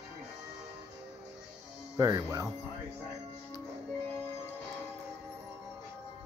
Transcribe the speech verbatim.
Very well.